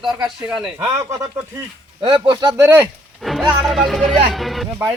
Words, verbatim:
দরকার সেখানে। হ্যাঁ কথা তো ঠিক। এ পোস্টার দে রে, এ আনার বালতি করে আয়। আমি বাড়ি